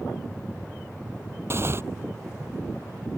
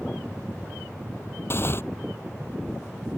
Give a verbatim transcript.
(no speech)